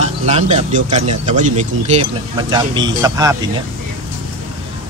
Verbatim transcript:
ร้านแบบเดียวกันเนี่ยแต่ว่าอยู่ในกรุงเทพเนี่ยมันจะมีสภาพอย่างเงี้ย